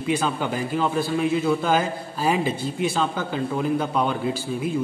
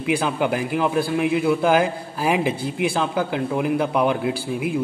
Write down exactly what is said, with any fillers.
GPS आपका banking operation में use होता है एंड जीपीएस आपका कंट्रोलिंग द पावर ग्रिड्स में भी यूज